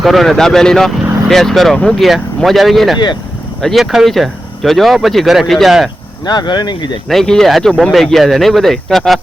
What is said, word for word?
કરો ને દાબેલીનો ટેસ્ટ કરો. શું કહે, મોજ આવી ગઈ ને? હજી એક ખાવી છે? જોજો પછી ઘરે ખીજાય. ના ઘરે નહીં ખીજાય. નહીં ખીજાય. સાચું બોમ્બે ગયા છે નહીં બધે.